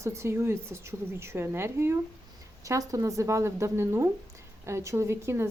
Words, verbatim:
асоціюється з чоловічою енергією. Часто називали в давнину, чоловіки